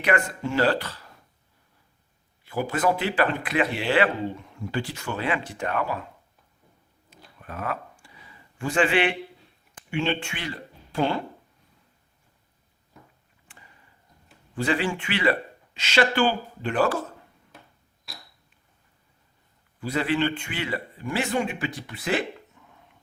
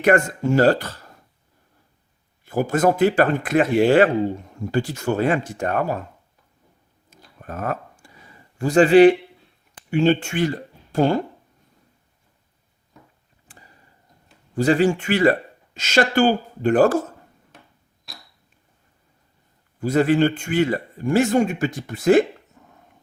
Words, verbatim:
case neutre, représentée par une clairière ou une petite forêt, un petit arbre. Voilà. Vous avez une tuile pont. Vous avez une tuile château de l'ogre. Vous avez une tuile maison du petit poucet.